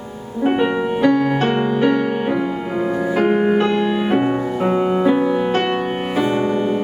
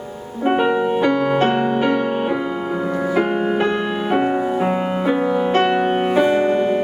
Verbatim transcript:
(no speech)